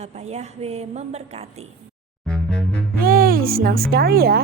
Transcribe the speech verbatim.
Bapak Yahweh memberkati. Yeay, senang sekali ya